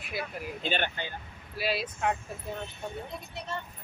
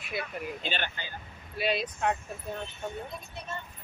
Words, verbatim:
Share करिए। इधर रखा है ना, ले आइए स्टार्ट करते हैं आज का व्लॉग।